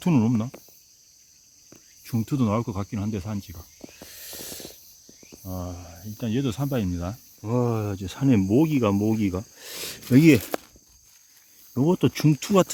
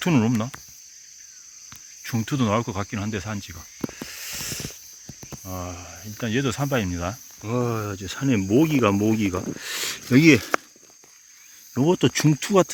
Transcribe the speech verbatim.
중투는 없나? 중투도 나올 것 같긴 한데 산지가. 아, 일단 얘도 산바입니다. 어, 이제 산에 모기가 모기가 여기에 요것도 중투 같은